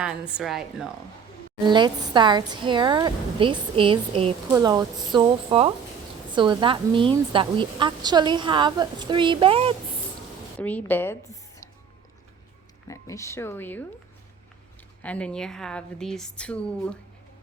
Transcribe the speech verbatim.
hands right now. Let's start here. This is a pull-out sofa. So that means that we actually have three beds. Three beds. Let me show you. And then you have these two